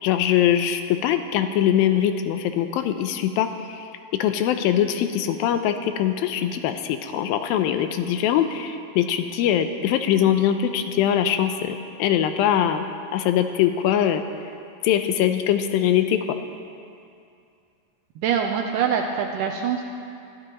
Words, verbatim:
Genre, je, je peux pas garder le même rythme, en fait. Mon corps, il, il suit pas. Et quand tu vois qu'il y a d'autres filles qui sont pas impactées comme toi, tu te dis, bah, c'est étrange. Après, on est, on est toutes différentes. Mais tu te dis, euh, des fois, tu les envies un peu. Tu te dis, oh, la chance, euh, elle, elle a pas à, à s'adapter ou quoi. euh. Tu sais, elle fait sa vie comme si de rien n'était, quoi. Ben, au moins, tu vois, là, t'as de la chance.